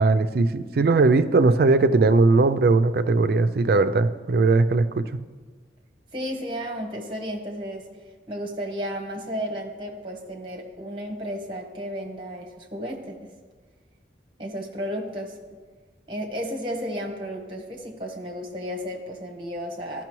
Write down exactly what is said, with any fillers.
Vale, sí, sí, sí los he visto, no sabía que tenían un nombre o una categoría así, la verdad. Primera vez que la escucho. Sí, se llama Montessori, entonces me gustaría más adelante pues tener una empresa que venda esos juguetes, esos productos. E- Esos ya serían productos físicos y me gustaría hacer pues envíos a